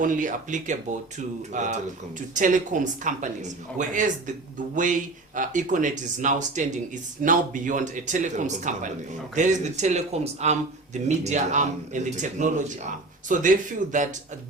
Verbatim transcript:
only applicable to uh, to, telecoms. to telecoms companies, mm-hmm. okay. whereas the, the way uh, Econet is now standing is now beyond a telecoms, telecoms company. company. Okay. There is yes. the telecoms arm, the media, media arm, and the, the technology, technology arm. So they feel that